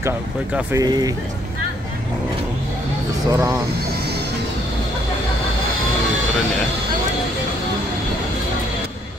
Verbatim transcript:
Kue cafe, oh, restoran, keren ya.